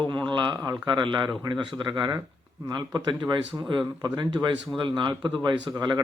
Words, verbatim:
ഉള്ള ആൾക്കാരല്ല രോഹിണി നക്ഷത്രക്കാർ. നാൽപ്പത്തഞ്ച് വയസ്സ് പതിനഞ്ച് വയസ്സ് മുതൽ നാൽപ്പത് വയസ്സ് കാലഘട്ടം